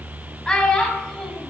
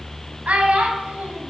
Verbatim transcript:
I